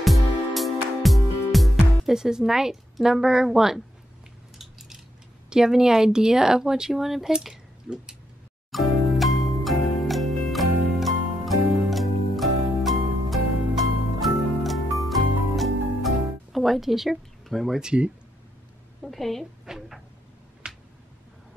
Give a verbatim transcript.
This is night number one. Do you have any idea of what you want to pick? Nope. A white t-shirt? Plain white tee. Okay.